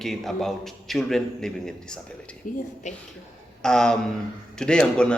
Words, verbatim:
mm-hmm. about children living with disability. Yes, thank you. Um, today I'm gonna